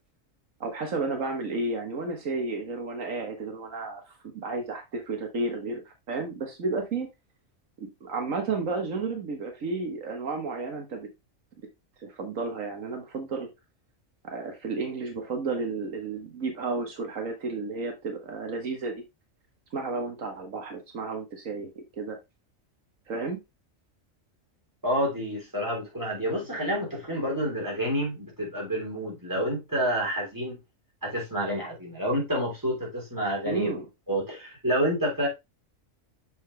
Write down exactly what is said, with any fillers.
او حسب انا بعمل ايه يعني، وانا سايق غير وانا قاعد غير وانا ف- عايز احتفل غير غير فاهم. بس بيبقى فيه عامة بقى جنرال، بيبقى فيه انواع معينة انت بت بتفضلها يعني. انا بفضل آه، في الانجليش بفضل الديب هاوس والحاجات اللي هي بتبقى لذيذة دي، تسمعها بقى وانت على البحر، تسمعها وانت سايق كده فاهم. اه دي الصراحة بتكون عادية. بص خلينا متفقين برضو ان الاغاني بتبقى بالمود. لو انت حزين هتسمع اغاني حزينة، لو انت مبسوط هتسمع اغاني مبسوط، لو انت